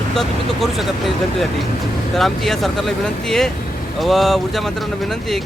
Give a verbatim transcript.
सुद्धा तुम्ही तो करू शकत नाही जनतेसाठी. तर आमची या सरकारला विनंती आहे व ऊर्जा मंत्र्यांना विनंती आहे